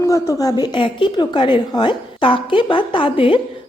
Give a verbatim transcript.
গতভাবে একই প্রকারের হয় তাকে বা তাদের